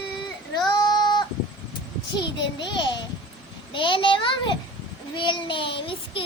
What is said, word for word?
రోజు నేనేమో వీళ్ళని విసికి